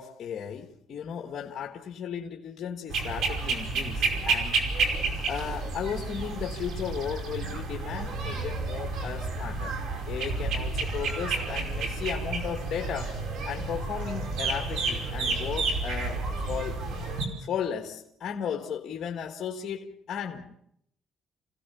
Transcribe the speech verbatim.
A I, you know, when artificial intelligence is rapidly increased, and uh, I was thinking the future work will be demand even more uh, smarter. A I can also progress and messy amount of data and performing rapidly and work uh, fall, fall less, and also even associate and